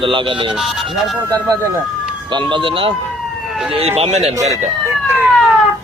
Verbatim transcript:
লাগালে গান বাজে না, এই বামে নেন গাড়িটা।